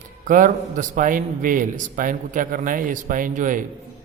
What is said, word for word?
curve the spine well, spine को क्या करना है, ये स्पाइन जो है